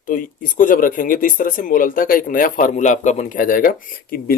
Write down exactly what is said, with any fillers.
तो इसको जब रखेंगे तो इस तरह से मोललता का एक नया फार्मूला आपका बन के आ जाएगा कि